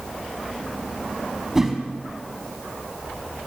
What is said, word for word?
(no speech)